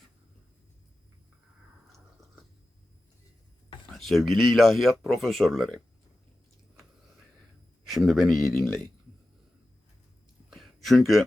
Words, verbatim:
Sevgili ilahiyat profesörleri, şimdi beni iyi dinleyin. Çünkü